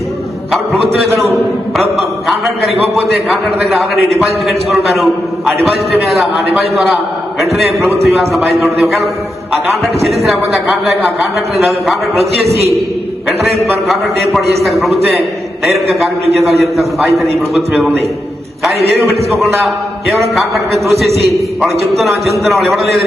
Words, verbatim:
కాబట్టి ప్రభుత్వేతలు కాంట్రాక్ట్ గారికి ఇవ్వకపోతే కాంట్రాక్ట్ దగ్గర ఆల్రెడీ డిపాజిట్ కట్టించుకుని ఉంటారు. ఆ డిపాజిట్ మీద ఆ డిపాజిట్ ద్వారా వెంటనే ప్రభుత్వం ఇవ్వాల్సిన బాధ్యత ఉంటుంది. ఒకవేళ ఆ కాంట్రాక్ట్ చెల్లించలేకపోతే ఆ కాంట్రాక్ట్ ఆ కాంట్రాక్ట్ కాంట్రాక్ట్ రద్దు చేసి వెంటనే మన కాంట్రాక్ట్ ఏర్పాటు చేస్తే ప్రభుత్వమే డైరెక్ట్ గా కార్మికుల జీతాలు చెల్లించాల్సిన బాధ్యత ఈ ప్రభుత్వం మీద ఉంది. కానీ ఏమి పట్టించుకోకుండా కేవలం కాంట్రాక్ట్ మీద తోసేసి వాళ్ళకి చెప్తున్నా చెందుతున్నా వాళ్ళు ఇవ్వడం లేదు